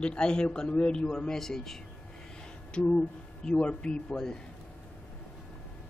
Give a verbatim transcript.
that I have conveyed your message to your people.